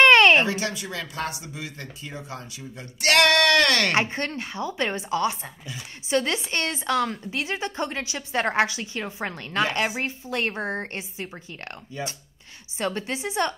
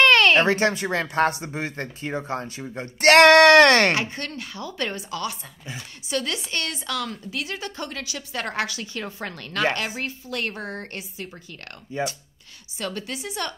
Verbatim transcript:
Every time she ran past the booth at KetoCon, she would go, dang! I couldn't help it. It was awesome. So this is, um, these are the coconut chips that are actually keto friendly. Not yes. every flavor is super keto. Yep. So, but this is a